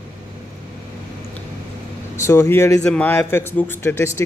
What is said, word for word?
So here is a MyFXBook statistic